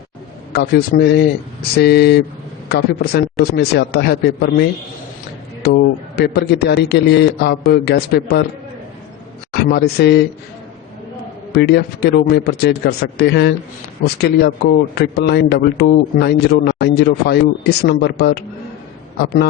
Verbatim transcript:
काफ़ी उसमें से काफ़ी परसेंट उसमें से आता है पेपर में। तो पेपर की तैयारी के लिए आप गैस पेपर हमारे से पीडीएफ के रूप में परचेज कर सकते हैं। उसके लिए आपको triple nine double two nine zero nine zero five इस नंबर पर अपना